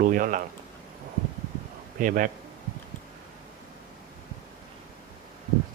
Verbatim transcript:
ดูย้อนหลัง Playback